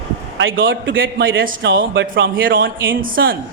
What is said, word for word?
I got to get my rest now, but from here on in sun.